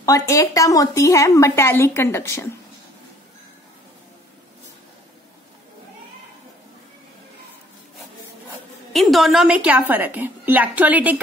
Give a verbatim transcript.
और एक टर्म होती है मेटेलिक कंडक्शन। इन दोनों में क्या फर्क है? इलेक्ट्रोलाइटिक